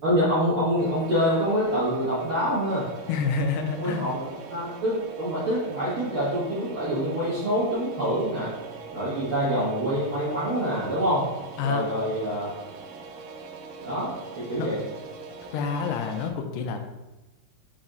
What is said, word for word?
Đó giờ ông ông ông chơi có cái từ độc đáo không ha? Quy học tức không phải tức phải tức là chung chứng, ví dụ như quay số trúng thưởng nè, rồi gì ta dòng quay may mắn nè, đúng không? À. Rồi, rồi đó thì kiểu vậy. Thực ra là nó cũng chỉ là